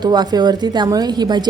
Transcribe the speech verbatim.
तो वाफेवरती, त्यामुळे ही भाजी